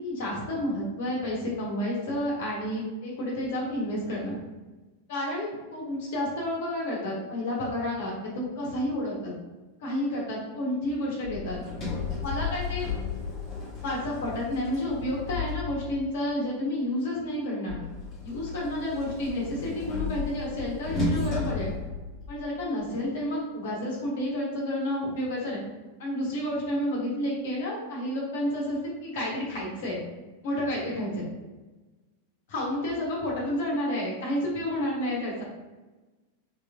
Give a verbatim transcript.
की जास्त महत्त्व आहे पैसे कमवायचं आणि ते कुठेतरी जाऊन इन्व्हेस्ट करणं. कारण खूप जास्त लोकं काय करतात, पहिला पगार आला की तो कसाही उडवतात. काहीही करतात, कोणतीही गोष्ट घेतात. मला काय ते फारसं पटत नाही. म्हणजे उपयोग तर आहे ना गोष्टींचा, ज्या तुम्ही युजच नाही करणार. यूज करणाऱ्या गोष्टी नेसेसिटी म्हणून काहीतरी असेल तर घेणं बरोबर आहे. पण जर का नसेल तर मग उगाचच कुठेही खर्च करणं उपयोगाचं नाही. आणि दुसरी गोष्ट मी बघितली की आहे ना, काही लोकांचं असं असतं की काहीतरी खायचंय, मोठं काहीतरी खायचंय. खाऊन ते सगळं पोटातच जाणार आहे. काहीच उपयोग होणार नाही त्याचा.